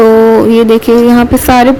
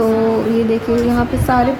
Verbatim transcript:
तो ये देखिए यहाँ पे सारे